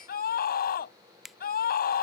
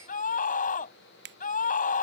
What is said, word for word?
(no speech)